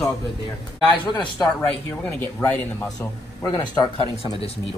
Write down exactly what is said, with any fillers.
all good there. Guys, we're gonna start right here. We're gonna get right in the muscle. We're gonna start cutting some of this meat